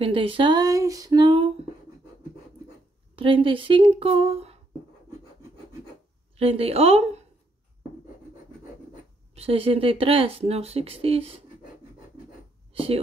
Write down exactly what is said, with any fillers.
cincuenta y seis, no, treinta y cinco, treinta y uno, sesenta y tres, no, sesenta,